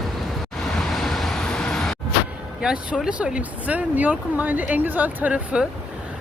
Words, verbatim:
Ya şöyle söyleyeyim size, New York'un bence en güzel tarafı